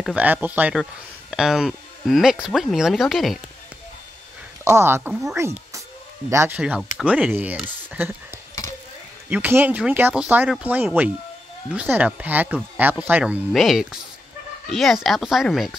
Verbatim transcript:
of apple cider um, mix with me. Let me go get it. Aw, oh, great. Now I'll show you how good it is. You can't drink apple cider plain. Wait, you said a pack of apple cider mix? Yes, apple cider mix.